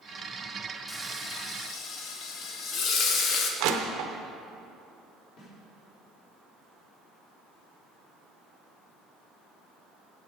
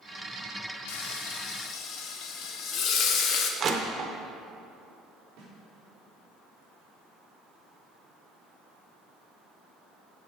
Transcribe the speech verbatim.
(no speech)